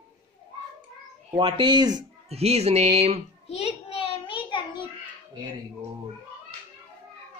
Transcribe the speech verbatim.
What is his name? His name is Amit. Very good.